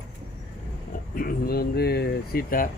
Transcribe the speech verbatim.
இது வந்து சீத்தா.